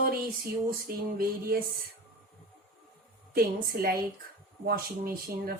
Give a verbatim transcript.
is used in various things like washing machine,